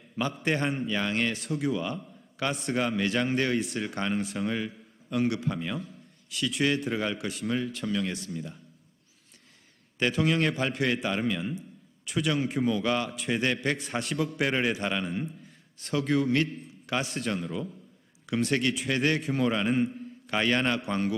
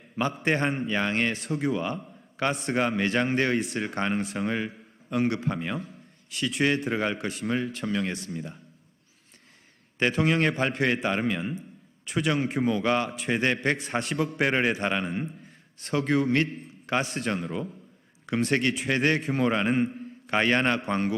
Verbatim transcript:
막대한 양의 석유와 가스가 매장되어 있을 가능성을 언급하며 시추에 들어갈 것임을 천명했습니다. 대통령의 발표에 따르면 추정 규모가 최대 백사십억 배럴에 달하는 석유 및 가스전으로 금색이 최대 규모라는 가이아나 광구